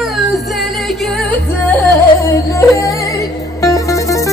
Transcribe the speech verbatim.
Güzeli güzeli